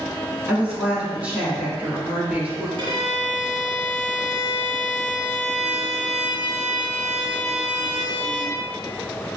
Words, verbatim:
I was glad of the check after a hard day's work.